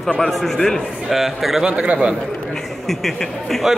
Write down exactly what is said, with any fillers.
Trabalho sujo dele? É, tá gravando? Tá gravando. Oi.